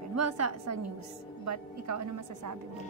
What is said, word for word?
Well, sa, sa news. But ikaw, ano masasabi mo?